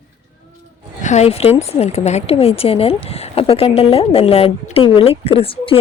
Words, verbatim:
Hi friends, welcome back to my channel. അപ്പോൾ കണ്ടല്ലോ, നല്ല അടിപൊളി ക്രിസ്പി